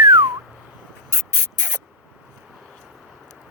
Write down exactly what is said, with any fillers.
(no speech)